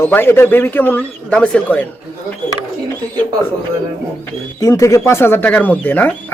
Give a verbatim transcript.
ভাই এটার বেবি কেমন দামে সেল করেন? তিন থেকে পাঁচ হাজার টাকার মধ্যে না?